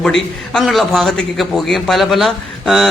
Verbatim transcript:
പൊടി അങ്ങനെയുള്ള ഭാഗത്തേക്കൊക്കെ പോവുകയും പല പല